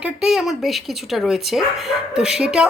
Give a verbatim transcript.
ব্যাটারটাই আমার বেশ কিছুটা রয়েছে, তো সেটা